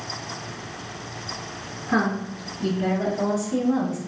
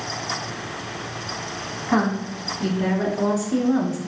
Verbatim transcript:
Huh, you've never let go on ski alone.